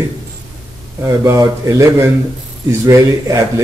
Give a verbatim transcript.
about eleven Israeli athletes